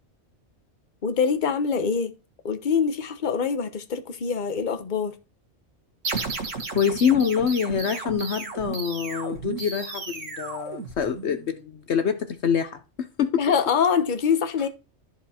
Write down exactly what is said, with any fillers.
وداليدا عاملة ايه؟ قلتيلي ان في حفلة قريب هتشتركوا فيها، ايه الاخبار؟ كويسين والله. هي رايحة النهاردة. دودي رايحة بال ف- بالجلابية بتاعت الفلاحة. اه انتي قلتيلي صح ليه؟